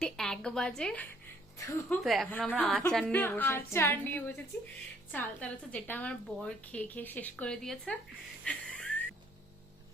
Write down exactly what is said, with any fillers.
চারটে এক বাজে, তো এখন আমরা আচার নিয়ে বসেছি আচার নিয়ে বসেছি চাল তারা তো, যেটা আমার বর খেয়ে খেয়ে শেষ করে দিয়েছে।